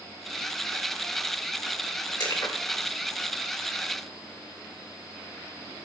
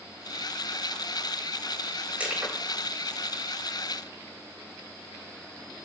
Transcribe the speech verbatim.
(no speech)